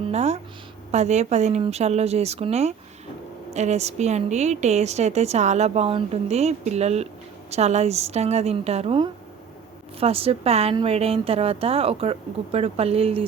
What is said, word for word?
పదే పది నిమిషాల్లో చేసుకునే రెసిపీ అండి. టేస్ట్ అయితే చాలా బాగుంటుంది, పిల్లలు చాలా ఇష్టంగా తింటారు. ఫస్ట్ ప్యాన్ వేడైన తర్వాత ఒక గుప్పెడు పల్లీలు